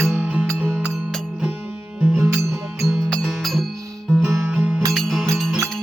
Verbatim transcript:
(no speech)